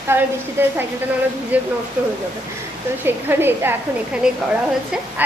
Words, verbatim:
কারণ বৃষ্টিতে সাইকেলটা নাহলে ভিজে নষ্ট হয়ে যাবে, তো সেখানে এটা এখন এখানে করা হয়েছে।